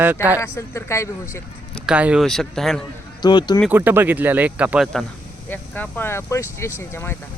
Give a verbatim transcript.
काय असेल तर काय बी होऊ शकतं, काय होऊ शकतं आहे ना. तू तुम्ही कुठं बघितलेलं एक्का पळताना? एक्का प पोलीस स्टेशनच्या मैदानात.